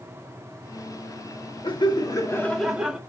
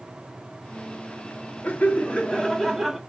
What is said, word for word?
(no speech)